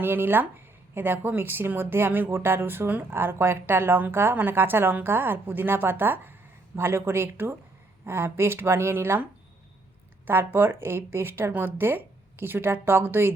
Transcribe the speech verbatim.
নিয়ে নিলাম। এ দেখো মিক্সির মধ্যে আমি গোটা রসুন আর কয়েকটা লঙ্কা মানে কাঁচা লঙ্কা আর পুদিনা পাতা ভালো করে একটু পেস্ট বানিয়ে নিলাম। তারপর এই পেস্টটার মধ্যে কিছুটা টক দই